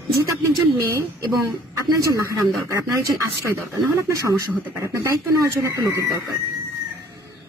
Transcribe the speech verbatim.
যেহেতু আপনি একজন মেয়ে এবং আপনার একজন মাহরাম দরকার, আপনার একজন আশ্রয় দরকার, না হলে আপনার সমস্যা হতে পারে, আপনার দায়িত্ব নেওয়ার জন্য একটা লোকের দরকার।